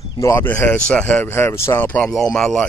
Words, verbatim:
You know, I've been had, have, having sound problems all my life.